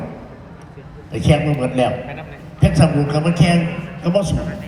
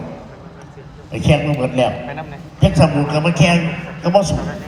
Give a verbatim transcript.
ไปแข่งมาหมดแล้วแท็กสบู่กับมาแข่งก็บ่สูง